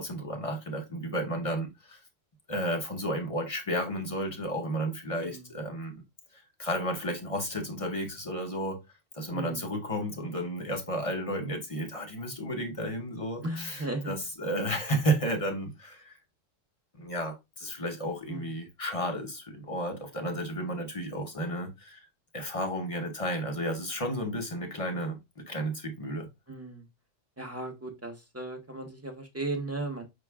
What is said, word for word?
trotzdem drüber nachgedacht, inwieweit man dann, äh, von so einem Ort schwärmen sollte, auch wenn man dann vielleicht, Mhm. ähm grade wenn man vielleicht in Hostels unterwegs ist oder so, dass wenn man dann Mhm. zurückkommt und dann erst mal allen Leuten erzählt: „Ah, die müsst unbedingt dahin“, so, dass, äh, dann ja, das vielleicht auch Mhm. irgendwie schade ist für den Ort. Auf der anderen Seite will man natürlich auch seine Erfahrungen gerne teilen. Also, ja, es ist schon so 'n bisschen 'ne kleine 'ne kleine Zwickmühle. Mhm. Ja, gut, das, äh, kann man sicher verstehen, ne? Man